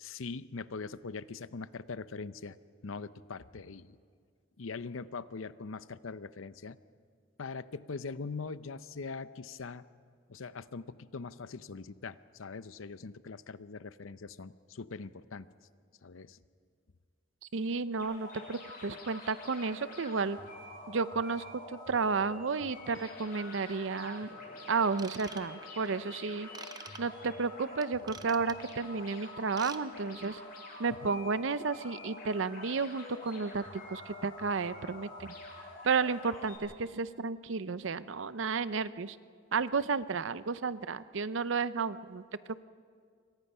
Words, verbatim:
sí me podrías apoyar quizá con una carta de referencia, ¿no? De tu parte y, y alguien que me pueda apoyar con más cartas de referencia para que pues de algún modo ya sea quizá, o sea, hasta un poquito más fácil solicitar, ¿sabes? O sea, yo siento que las cartas de referencia son súper importantes, ¿sabes? Sí, no, no te preocupes, cuenta con eso, que igual yo conozco tu trabajo y te recomendaría a ojo cerrado. Por eso sí, no te preocupes, yo creo que ahora que termine mi trabajo, entonces me pongo en esas y, y te la envío junto con los datos que te acabé de prometer. Pero lo importante es que estés tranquilo, o sea, no, nada de nervios. Algo saldrá, algo saldrá. Dios no lo deja a uno, no te preocupes.